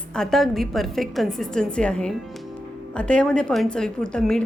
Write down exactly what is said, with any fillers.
आता अगदी perfect consistency आहे. आता यामध्ये आपण चवीपुरतं मीठ